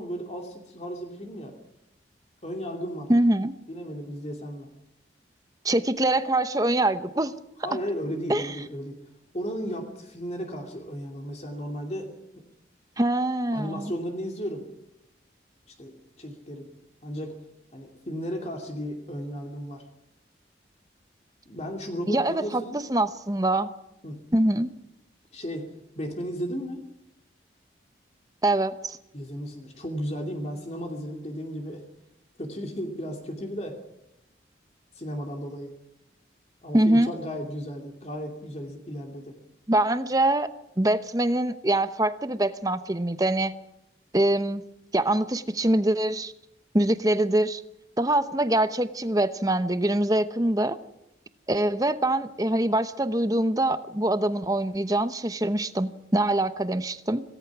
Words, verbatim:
böyle az siktir tarzı bir film ya. Ön yargım var. Hı hı. Bilemedim izlesem mi? Çekiklere karşı ön yargı bu. Hayır hayır öyle değil, öyle değil. Oranın yaptığı filmlere karşı ön yargım. Mesela normalde ha. animasyonlarını izliyorum. İşte çekikleri. Ancak hani filmlere karşı bir ön yargım var. Ben şu Robert Ya evet Pattinson- haklısın aslında. Hı. Hı hı. Şey, Batman'i izledin mi? Evet. İzlemişsindir. Çok güzel değil mi? Ben sinemada izledim. Dediğim gibi kötüydü, biraz kötüydü de sinemadan dolayı. Ama Hı film hı. çok gayet güzeldi. Gayet güzel iz- ilerledi. Bence Batman'in yani farklı bir Batman filmiydi. Hani ım, ya anlatış biçimidir, müzikleridir. Daha aslında gerçekçi bir Batman'di. Günümüze yakındı. Ee, ve ben e, hani başta duyduğumda bu adamın oynayacağını şaşırmıştım. Ne alaka demiştim.